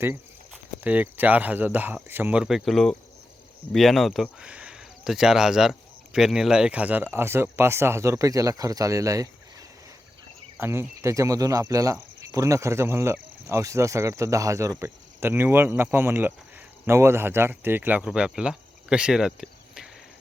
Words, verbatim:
लागते. तर एक चार हजार दहा शंभर रुपये किलो बियाणं होतं, तर चार हजार पेरणीला एक हजार असं पाच सहा हजार रुपये त्याला खर्च आलेला आहे. आणि त्याच्यामधून आपल्याला पूर्ण खर्च म्हणलं औषधासकट तर दहा हजार रुपये, तर निव्वळ नफा म्हणलं नव्वद हजार ते एक लाख रुपये आपल्याला कसे राहते.